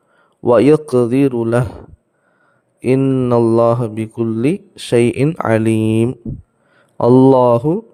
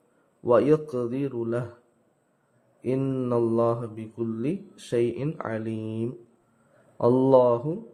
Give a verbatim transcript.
wa yaqdiru lahu innallaha bikulli syai'in alim. Allahu